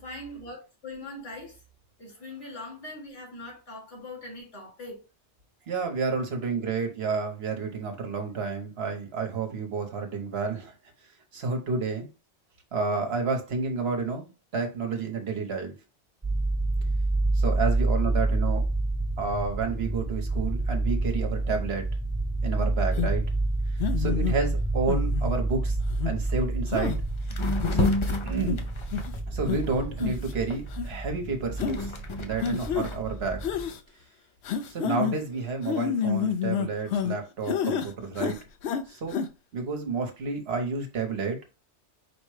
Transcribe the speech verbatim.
Fine, what's going on, guys? It's been a long time we have not talked about any topic. Yeah, we are also doing great. Yeah, we are waiting after a long time. I I hope you both are doing well. So today, uh, I was thinking about you know technology in the daily life. So as we all know that you know, uh, when we go to school and we carry our tablet in our bag, right? So it has all our books and saved inside. So so we don't need to carry heavy paper books that you know hurt our back. So nowadays we have mobile phones, tablets, laptop, computers, right? So because mostly I use tablet